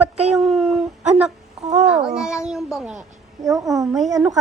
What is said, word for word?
Ba't kayong anak ko? Ako na lang yung bungi. Oo, may ano ka.